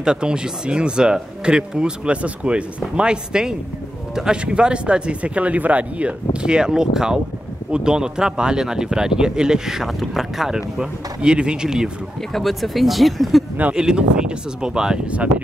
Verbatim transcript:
tons de cinza, crepúsculo, essas coisas. Mas tem, acho que em várias cidades tem aquela livraria que é local. O dono trabalha na livraria, ele é chato pra caramba e ele vende livro. E acabou de ser ofendido. Não, ele não vende essas bobagens, sabe? Ele